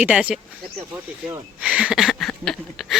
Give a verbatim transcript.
કીધા છે